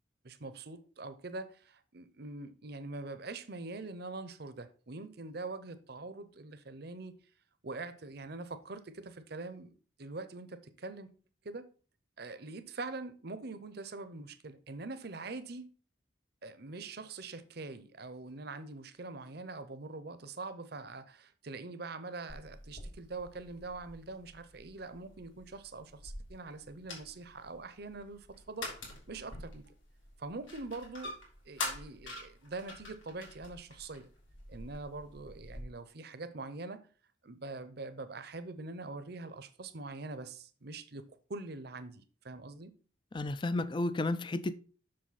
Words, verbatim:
مش مبسوط أو كده، م م يعني ما بابقاش ميّال إن أنا أنشر ده، ويمكن ده وجه التعارض اللي خلّاني وقعت. يعني أنا فكّرت كده في الكلام دلوقتي وأنت بتتكلم كده، آآ لقيت فعلًا ممكن يكون ده سبب المشكلة، إن أنا في العادي آآ مش شخص شكّاي، أو إن أنا عندي مشكلة معيّنة أو بامُر بوقت صعب فتلاقيني بقى عمّال أ تشتكي لده وأكلّم ده وأعمل ده ومش عارفة إيه. لأ، ممكن يكون شخص أو شخصيتين على سبيل النصيحة أو أحيانًا للفضفضة، مش أكتر من كده. فممكن برضه يعني ده نتيجة طبيعتي أنا الشخصية، إن أنا برضه يعني لو في حاجات معيّنة ب ب بابقى حابب إن أنا أورّيها لأشخاص معيّنة بس، مش لكل اللي عندي. فاهم قصدي؟ أنا فاهمك أوي كمان في حتّة